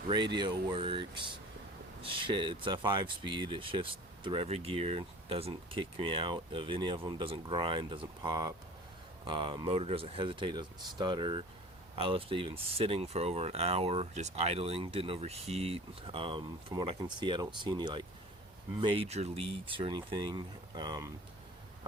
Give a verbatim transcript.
radio works. Shit, it's a five-speed. It shifts through every gear. Doesn't kick me out of any of them. Doesn't grind. Doesn't pop. Uh, motor doesn't hesitate. Doesn't stutter. I left it even sitting for over an hour, just idling. Didn't overheat. Um, from what I can see, I don't see any like major leaks or anything. Um,